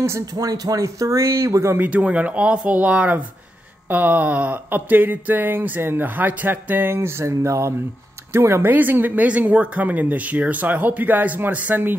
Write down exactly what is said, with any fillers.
In twenty twenty-three, we're going to be doing an awful lot of uh, updated things and high-tech things and um, doing amazing, amazing work coming in this year. So I hope you guys want to send me